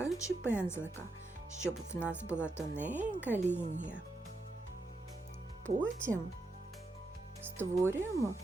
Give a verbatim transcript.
допомагаючи пензлика, щоб в нас була тоненька лінія. Потім створюємо